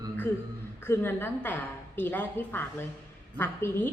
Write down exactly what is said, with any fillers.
คือคือเงินตั้งแต่ปีแรกที่ฝากเลยฝากปีนี้